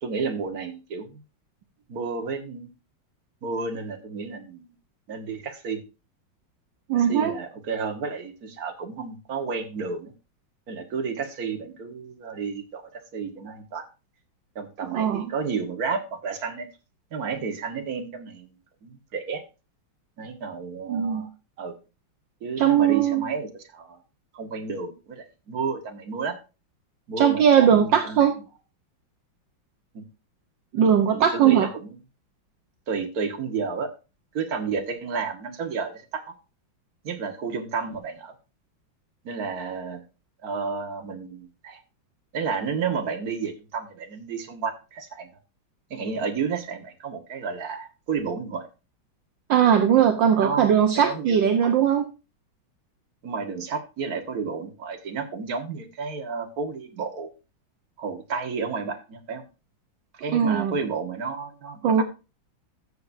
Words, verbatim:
tôi nghĩ là mùa này kiểu mưa với mưa nên là tôi nghĩ là nên đi taxi. Taxi uh-huh. là ok hơn, với lại tôi sợ cũng không có quen đường nên là cứ đi taxi, bạn cứ đi gọi taxi cho nó an toàn. Trong tầm này uh. thì có nhiều mà Grab hoặc là xanh ấy, nếu mà ấy thì xanh với đen trong này cũng rẻ đấy rồi. uh, ừ chứ trong... mà đi xe máy thì tôi sợ không quen đường, với lại mưa, tầm này mưa lắm. Mưa trong kia đường tắc không? Đường có tắc không hả? Tùy tùy khung giờ á, cứ tầm giờ tan làm năm sáu giờ sẽ tắc, nhất là khu trung tâm mà bạn ở. Nên là uh, mình đấy là nếu, nếu mà bạn đi về trung tâm thì bạn nên đi xung quanh khách sạn. Chẳng hạn như ở dưới khách sạn bạn có một cái gọi là phố đi bộ Nguyễn Huệ. À đúng rồi, còn có cả đường sắt gì đấy nữa đúng không? Ngoài đường sắt với lại phố đi bộ Nguyễn Huệ thì nó cũng giống như cái uh, phố đi bộ Hồ Tây ở ngoài Bắc nha, phải không? Cái ừ. mà phố đi bộ mà nó nó, nó